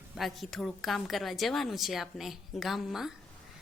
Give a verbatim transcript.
બાકી થોડુંક કામ કરવા જવાનું છે આપણે ગામમાં,